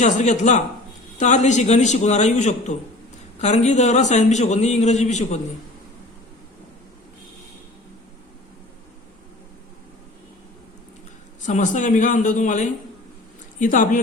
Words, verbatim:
शास्त्र घेतला तर आदली गणित शिकवणारा येऊ शकतो, कारण की रसायन बी शिकवत नाही, इंग्रजी बी शिकवत नाही. समजतं का मी काय म्हणतो तुम्हाला? इथं आपल्याला